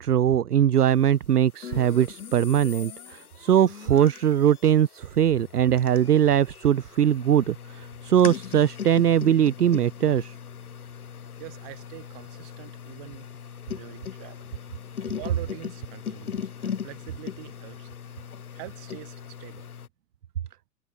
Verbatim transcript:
True, enjoyment makes habits permanent. So forced routines fail and a healthy life should feel good. So sustainability matters. Yes, I stay consistent even during travel. Small routines continue. Flexibility helps. Health stays stable.